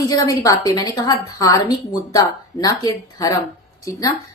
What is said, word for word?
लीजिएगा मेरी बात पे, मैंने कहा धार्मिक मुद्दा ना कि धर्म, ठीक ना।